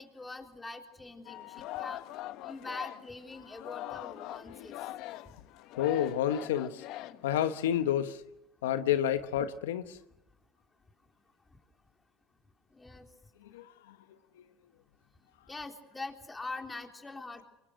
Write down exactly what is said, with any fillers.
It was life-changing. She came back raving about the Onsis. Oh, onsens. I have seen those. Are they like hot springs? Yes, yes, that's our natural hot